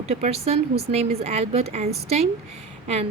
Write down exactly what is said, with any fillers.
a person whose name is Albert Einstein, and